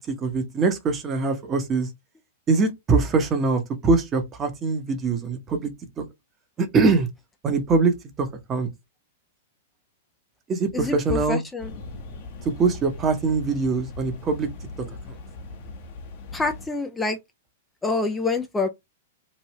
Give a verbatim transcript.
take of it. The next question I have for us is Is it professional to post your partying videos on a public TikTok on a public TikTok account? Is it Is it professional profession? to post your partying videos on a public TikTok account? Pattern like oh you went for